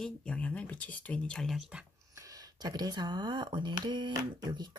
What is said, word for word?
영향을 미칠 수도 있는 전략이다. 자, 그래서 오늘은 여기까지